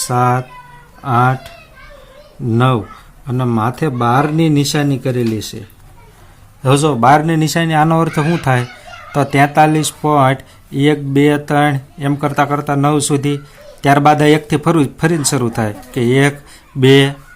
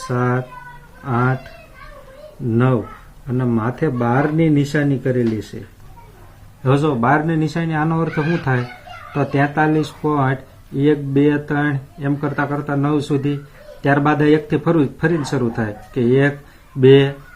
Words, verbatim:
સાત આઠ નવ અને માથે બારની નિશાની કરેલી છે. હવે જો બારની નિશાની આનો અર્થ શું થાય તો તેતાલીસ પોઈન્ટ એક બે ત્રણ એમ કરતાં કરતાં નવ સુધી, ત્યારબાદ એકથી ફરી ફરીને શરૂ થાય કે એક બે